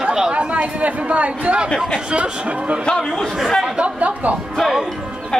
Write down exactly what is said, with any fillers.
Ga mij er even bij. Zus. Gaan we jongens. Dat, dat kan. Twee.